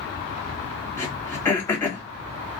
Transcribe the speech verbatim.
(no speech)